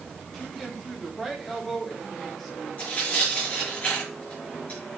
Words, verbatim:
Kick in through the right elbow and release.